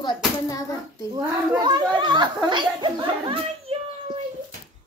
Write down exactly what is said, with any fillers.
Buat kenapa? Wah,